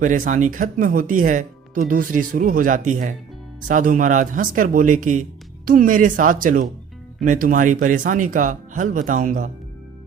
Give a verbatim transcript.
परेशानी खत्म होती है तो दूसरी शुरू हो जाती है। साधु महाराज हंसकर बोले कि तुम मेरे साथ चलो, मैं तुम्हारी परेशानी का हल बताऊंगा।